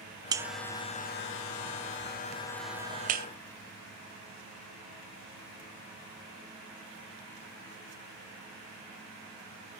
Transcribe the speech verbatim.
(no speech)